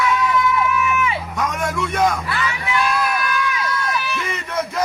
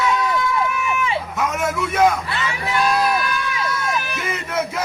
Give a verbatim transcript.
Hallelujah.